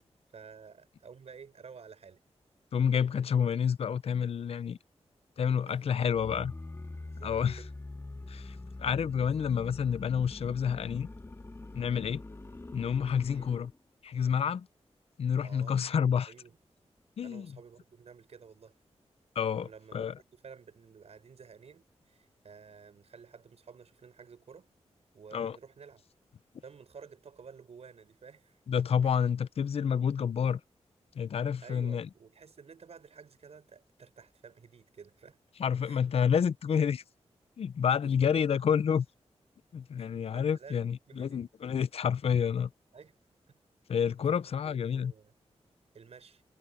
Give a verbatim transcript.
فاقوم بقى ايه اروق على حالي. تقوم جايب كاتشب ومايونيز بقى وتعمل يعني تعمل أكلة حلوة بقى. أو عارف كمان لما مثلا نبقى أنا والشباب زهقانين نعمل إيه؟ نقوم حاجزين كورة، نحجز ملعب، نروح اه نكسر بعض. جميل. انا واصحابي برضو بنعمل كده والله. اه ف ولما برضو فعلا بنبقى قاعدين زهقانين، آه بنخلي حد من اصحابنا يشوف لنا حجز كوره اه ونروح نلعب. فاهم، بنخرج الطاقه بقى اللي جوانا دي، فاهم. ده طبعا انت بتبذل مجهود جبار. يعني انت عارف ايوه، ان وتحس ان انت بعد الحجز كده انت أنت ارتحت، فاهم، هديت كده، فاهم. حرف ما انت لازم تكون هديت بعد الجري ده كله. يعني عارف لازم. يعني لازم تكون هديت حرفيا اه. ايوه. فهي الكورة وفي بصراحة برضو جميلة. المشي.